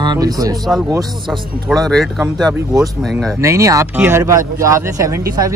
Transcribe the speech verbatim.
हाँ, तो इस साल गोश्त थोड़ा रेट कम थे, अभी गोश्त महंगा है। नहीं नहीं आपकी हाँ। हर बात जो आपने सेवेंटी फाइव